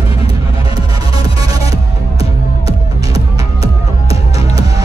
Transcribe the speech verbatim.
(no speech)